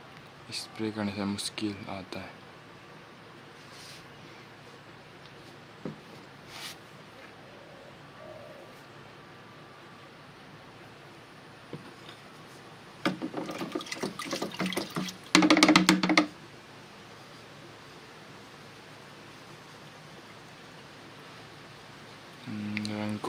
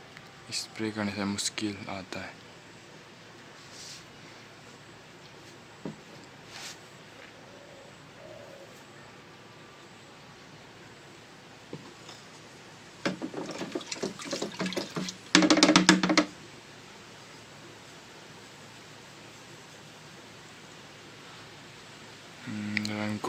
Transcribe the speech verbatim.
Spray करने से मुश्किल आता है।